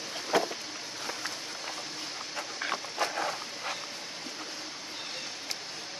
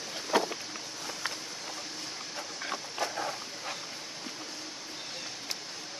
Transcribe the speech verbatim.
(no speech)